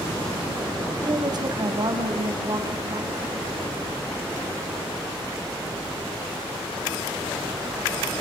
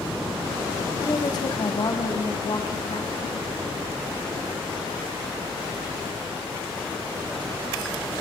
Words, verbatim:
Lily took her long-eared walking pack.